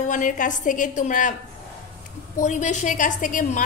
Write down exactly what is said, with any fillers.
ওয়ানের কাছ থেকে তোমরা পরিবেশের কাছ থেকে